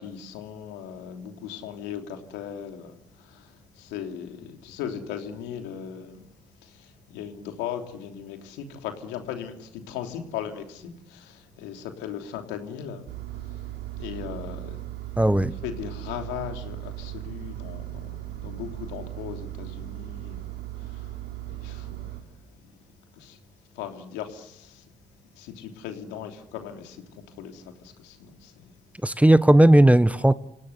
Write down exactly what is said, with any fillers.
Ils sont, euh, beaucoup sont liés au cartel. C'est, tu sais, aux États-Unis, le- il y a une drogue qui vient du Mexique, enfin qui vient pas du Mexique, qui transite par le Mexique, et ça s'appelle le fentanyl. Et euh, Ah il ouais. fait des ravages absolus dans, dans- dans beaucoup d'endroits aux États-Unis. Il faut- enfin, je veux dire, si tu es président, il faut quand même essayer de contrôler ça parce que sinon c'est. Parce qu'il y a quand même une, une frontière